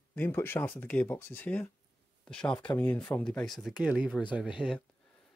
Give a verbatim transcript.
The input shaft of the gearbox is here. The shaft coming in from the base of the gear lever is over here.